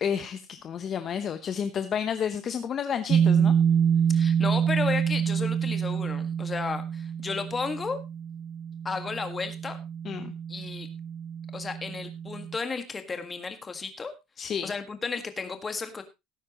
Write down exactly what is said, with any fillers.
eh, es que, ¿cómo se llama eso? Ochocientas vainas de esas que son como unos ganchitos, ¿no? No, pero vea que yo solo utilizo uno. O sea, yo lo pongo, hago la vuelta mm. y, o sea, en el punto en el que termina el cosito, sí. O sea, en el punto en el que tengo puesto el, co